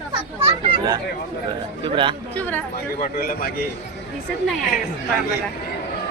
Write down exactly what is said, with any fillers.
शुभ्रा शुभ्रा मागे दिसत नाही आहे